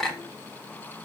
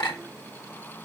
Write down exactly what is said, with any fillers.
(no speech)